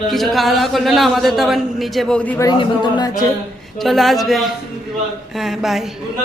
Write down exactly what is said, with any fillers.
কিছু খাওয়া দাওয়া করলো না, আমাদের তো আবার নিচে বৌদির বাড়ি নিমন্ত্রণ আছে, চলে আসবে। হ্যাঁ বাই।